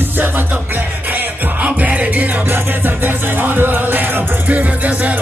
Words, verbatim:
I'm better than a black as a vessel under a ladder.